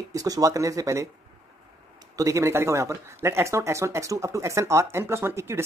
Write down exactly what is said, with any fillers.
इसको शुरुआत करने से पहले तो देखिए मैंने क्या लिखा हुआ यहाँ पर, late x not x one x to up to x N R N plus one equi